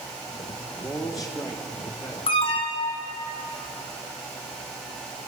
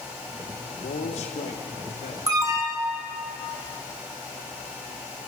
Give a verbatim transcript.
Ball strike.